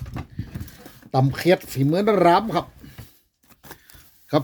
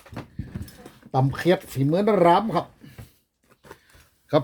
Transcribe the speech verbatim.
ตำเค็ดฝีมือน้ารามครับครับ